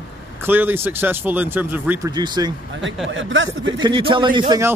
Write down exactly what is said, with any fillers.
clearly successful in terms of reproducing. I think, but that's the big thing. Can you tell anything else?